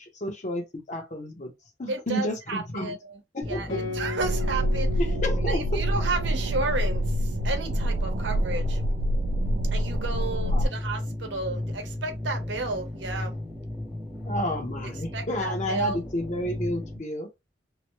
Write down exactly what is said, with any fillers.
so sure it, it happens, but it does happen. Yeah, it does happen. If you don't have insurance, any type of coverage, and you go to the hospital, expect that bill. Yeah. Oh man! Expect that and bill. I had it's a very huge bill.